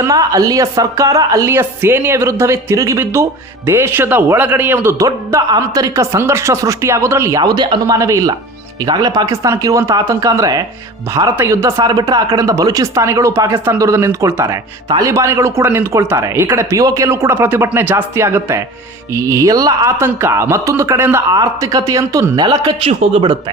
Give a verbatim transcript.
ಅಲ್ಲಿಯ ಸರ್ಕಾರ ಅಲ್ಲಿಯ ಸೇನೆಯ ವಿರುದ್ಧವೇ ತಿರುಗಿ ಬಿದ್ದು ದೇಶದ ಒಳಗಡೆಯೇ ಒಂದು ದೊಡ್ಡ ಆಂತರಿಕ ಸಂಘರ್ಷ ಸೃಷ್ಟಿಯಾಗೋದ್ರಲ್ಲಿ ಯಾವುದೇ ಅನುಮಾನವೇ ಇಲ್ಲ. ಈಗಾಗಲೇ ಪಾಕಿಸ್ತಾನಕ್ಕೆ ಇರುವಂಥ ಆತಂಕ ಅಂದರೆ ಭಾರತ ಯುದ್ಧ ಸಾರಿಬಿಟ್ರೆ ಆ ಕಡೆಯಿಂದ ಬಲೂಚಿಸ್ತಾನಿಗಳು ಪಾಕಿಸ್ತಾನದ ವಿರುದ್ಧ ನಿಂತ್ಕೊಳ್ತಾರೆ, ತಾಲಿಬಾನಿಗಳು ಕೂಡ ನಿಂತ್ಕೊಳ್ತಾರೆ, ಈ ಕಡೆ ಪಿ ಒ ಕೆಲ್ಲೂ ಕೂಡ ಪ್ರತಿಭಟನೆ ಜಾಸ್ತಿ ಆಗುತ್ತೆ. ಈ ಎಲ್ಲ ಆತಂಕ ಮತ್ತೊಂದು ಕಡೆಯಿಂದ ಆರ್ಥಿಕತೆಯಂತೂ ನೆಲಕಚ್ಚಿ ಹೋಗಿಬಿಡುತ್ತೆ.